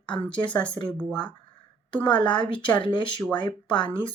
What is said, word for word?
आमचे सासरे बुवा तुम्हाला विचारल्याशिवाय पाणी